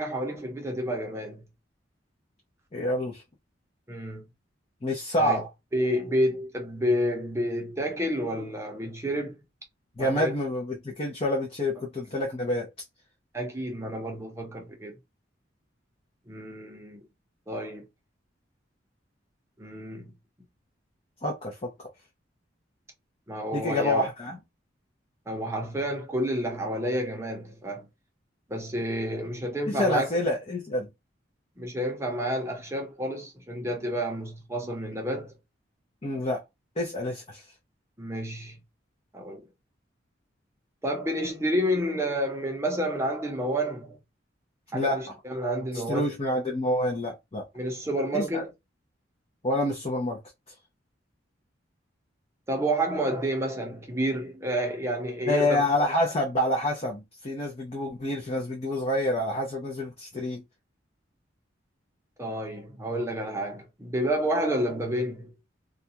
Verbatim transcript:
حواليك في البيت هتبقى جماد. يلا. مم. مش طيب صعب. بي- بيت- بي- بيتاكل ولا بيتشرب ولا جماد حاجة؟ ما بتاكلش ولا بتشرب، كنت قلت لك نبات. أكيد، ما أنا برضه بفكر في كده. مم. طيب. مم. فكر فكر. ما ليك هو إجابة يعني واحدة ها؟ هو حرفيا كل اللي حواليا جماد ف بس مش هتنفع اسأل معاك. أسئلة اسأل. مش هينفع معايا الأخشاب خالص عشان دي هتبقى مستخلصة من النبات. مم، لا اسأل اسأل. مش هقول. طب بنشتريه من من مثلا من عند الموان. حاجة لا بنشتريها من عند الموان. تشتروش من عند الموال، لا لا. من السوبر اسأل. ماركت. ولا من السوبر ماركت. طب هو حجمه قد إيه مثلا كبير آه، يعني آه يقدر على مثلا. حسب على حسب، في ناس بتجيبه كبير في ناس بتجيبه صغير، على حسب الناس اللي بتشتريه. طيب هقول لك على حاجة، بباب واحد ولا ببابين؟